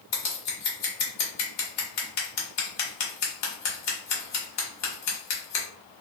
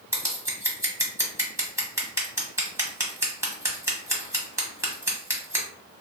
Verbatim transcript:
(no speech)